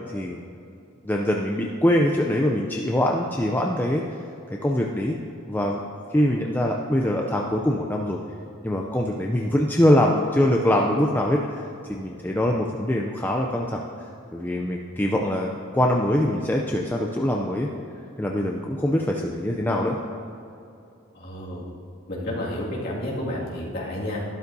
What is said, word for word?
Thì dần dần mình bị quên cái chuyện đấy và mình trì hoãn trì hoãn cái cái công việc đấy. Và khi mình nhận ra là bây giờ là tháng cuối cùng của năm rồi, nhưng mà công việc đấy mình vẫn chưa làm chưa được làm một bước nào hết, thì mình thấy đó là một vấn đề nó khá là căng thẳng. Bởi vì mình kỳ vọng là qua năm mới thì mình sẽ chuyển sang được chỗ làm mới ấy, nên là bây giờ mình cũng không biết phải xử lý như thế nào nữa. Ờ, mình rất là hiểu cái cảm giác của bạn hiện tại nha.